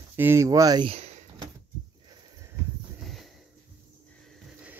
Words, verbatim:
Anyway,